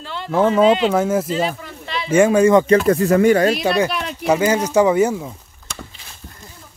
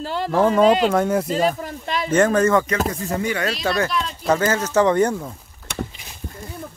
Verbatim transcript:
No, no, no, pero no hay necesidad. Bien, me dijo aquel que sí se mira, él tal vez, tal vez él se estaba viendo.